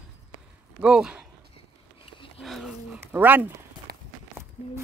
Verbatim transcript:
Go. Run.